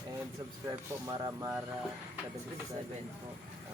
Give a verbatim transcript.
And subscribe po, Mara Mara seventy-seven po.